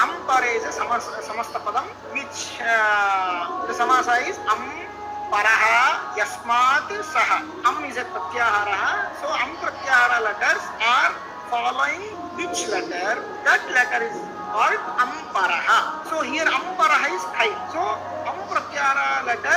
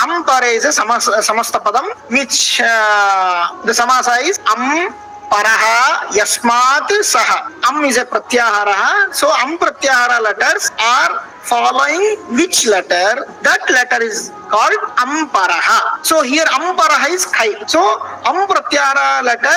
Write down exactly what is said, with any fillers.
Ampara is a samastapadam, which uh, the samasa is am paraha yasmat saha. Am is a pratyahara, so am pratyahara letters are following which letter? That letter is called amparaha. So here amparaha is kai. So am pratyahara letter